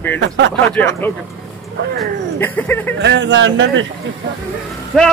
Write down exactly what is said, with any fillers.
हम लोग